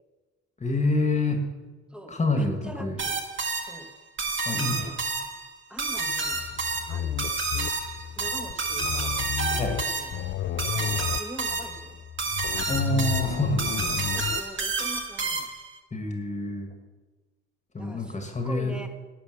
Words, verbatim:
ええ、そう、かなりめっちゃ楽。お得意。そう。あ、いいな。で、案外ね、あの、長持ちというか、はい。寿命長いですよ。ああ、そうなんですね。そう、そんな怖いの。へえ。でもなんかだからすっごい喋ね、